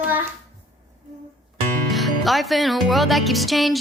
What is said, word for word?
Life in a world that keeps changing.